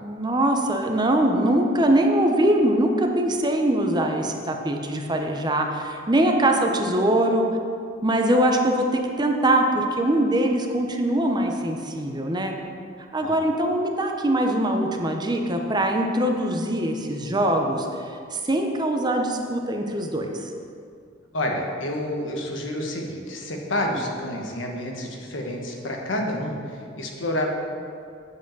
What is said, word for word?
Nossa, não, nunca nem ouvi, nunca pensei em usar esse tapete de farejar, nem a caça ao tesouro, mas eu acho que eu vou ter que tentar, porque um deles continua mais sensível, né? Agora, então, me dá aqui mais uma última dica para introduzir esses jogos sem causar disputa entre os dois. Olha, eu, eu sugiro o seguinte: separe os cães em ambientes diferentes para cada um explorar